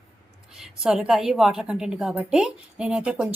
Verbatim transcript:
సొరకాయ water content కాబట్టి నేనైతే కొంచెం